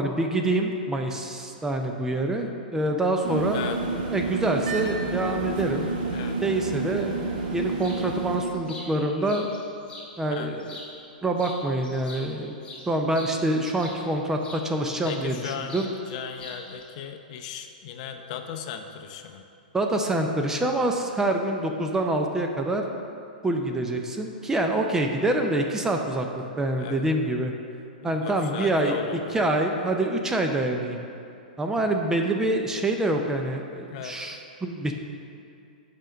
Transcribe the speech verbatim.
Hani bir gideyim Mayıs'ta hani bu yere. Ee, daha sonra evet. e, güzelse devam ederim. Evet. Değilse de yeni kontratı bana sunduklarında yani buna bakmayın yani. Şu an ben işte şu anki kontratta çalışacağım Peki, diye düşündüm. Şu an yerdeki iş yine data center işi mi? Data center işi ama her gün dokuzdan altıya kadar full gideceksin. Ki yani okey giderim de iki saat uzaklıkta yani evet. dediğim gibi. Hani tam bir ay, iki ay, hadi üç ay dayanayım. Ama hani belli bir şey de yok yani. Evet. Şu, bir